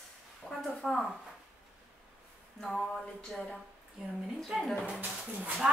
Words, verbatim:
Quanto fa? No, leggera. Io non me ne intendo, quindi